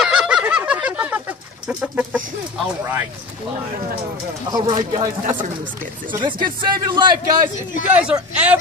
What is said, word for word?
All right, fine. All right, guys. So this could save your life, guys. If you guys are ever